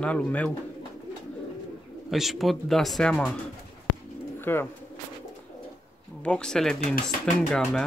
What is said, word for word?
canalul meu își pot da seama că boxele din stânga mea